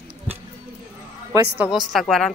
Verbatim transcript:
Questo costa quaranta